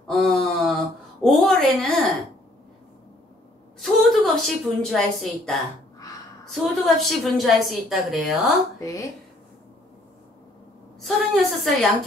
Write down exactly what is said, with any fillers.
어, 오월에는 소득 없이 분주할 수 있다. 소득 없이 분주할 수 있다 그래요. 네. 서른여섯 살 양태